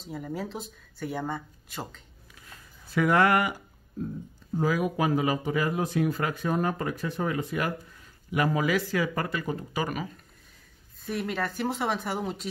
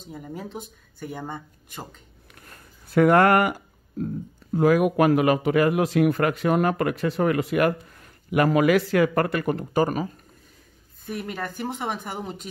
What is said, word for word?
señalamientos se llama choque. Se da luego cuando la autoridad los infracciona por exceso de velocidad la molestia de parte del conductor, ¿no? Sí, mira, sí hemos avanzado muchísimo.